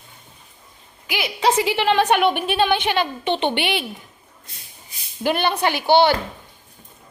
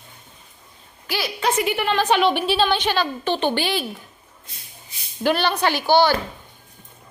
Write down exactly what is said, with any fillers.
Kasi dito naman sa loob, hindi naman siya nagtutubig. Doon lang sa likod.